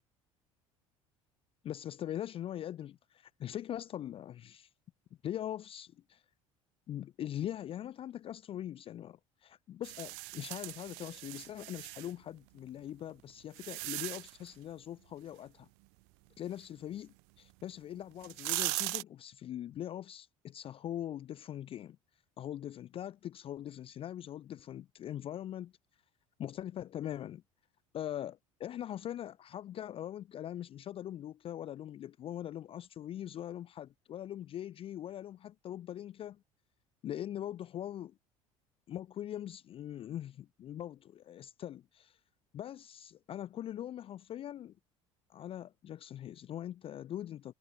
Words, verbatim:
بس ما استبعدهاش ان هو يقدم. الفكره اصلا بلاي اوفس ليها يعني. ما انت عندك استرو ريفز يعني. بص أنا مش عارف مش عارف كام استرو ريفز، بس انا أنا مش هلوم حد من اللعيبه، بس هي فكره البلاي اوفس تحس ان لها ظروفها وليها اوقاتها. تلاقي نفس الفريق نفس الفريق لعب بعض في الريجولار سيزون، بس في البلاي اوفس اتس ا هول ديفرنت جيم، ا هول ديفرنت تاكتكس، ا هول ديفرنت سيناريوز، ا هول ديفرنت انفايرمنت مختلفه تماما. آه احنا حرفيا هرجع اراوند. انا مش مش هقدر الوم لوكا ولا الوم ليبرون ولا الوم استرو ريفز ولا الوم حد ولا الوم جي جي ولا الوم حتى روب بلينكا، لان برضه حوار مارك ويليامز برضه استل. بس انا كل لومي حرفيا على جاكسون هيز، اللي هو انت دود انت